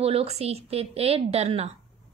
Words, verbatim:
वो लोग सीखते थे डरना।